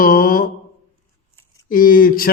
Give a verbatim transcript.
ఈ